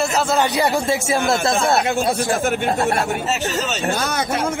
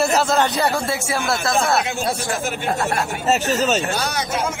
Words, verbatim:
চাচার হাসি এখন দেখছি আমরা। চাচা